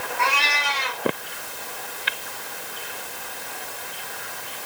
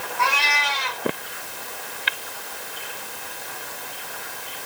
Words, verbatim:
(no speech)